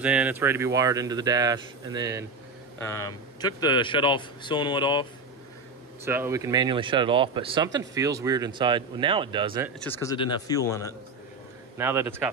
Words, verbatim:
in, it's ready to be wired into the dash, and then um, took the shut off solenoid off so we can manually shut it off, but something feels weird inside. Well, now it doesn't. It's just because it didn't have fuel in it. Now that it's got